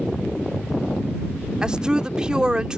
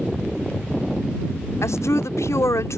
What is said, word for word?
as through the pure and